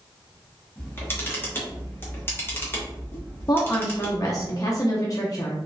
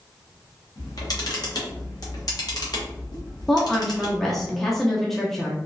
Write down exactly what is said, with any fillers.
Paul Armstrong rests in Casanova Churchyard.